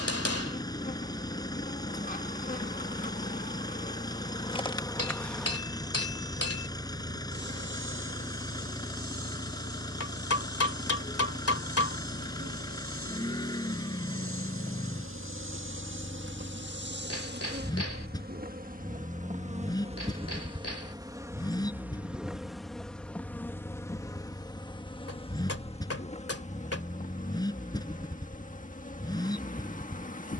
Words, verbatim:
(no speech)